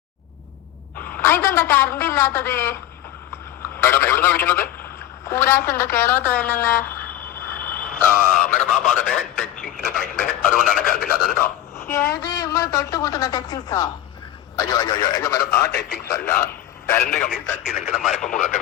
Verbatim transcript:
ഇതെന്താ കറണ്ട് ഇല്ലാത്തത്? മാഡം എവിടുന്നാ വിളിക്കുന്നത്? കൂരാശുണ്ട് കേളോത്ത് നിന്ന്. മാഡം ആ ഭാഗത്തെ ടച്ചിങ്സിന്റെ പണിയുണ്ട്, അതുകൊണ്ടാണ് കറണ്ട് ഇല്ലാത്തത് കേട്ടോ. ഏത് നമ്മൾ തൊട്ട് കൂട്ടുന്ന ടച്ചിങ്സോ? അയ്യോ അയ്യോ അയ്യോ അയ്യോ മാഡം, ആ ടച്ചിങ്സ് അല്ല, കറണ്ട് കമ്പനി തട്ടി നിൽക്കുന്ന മരക്കൊമ്പുകളൊക്കെ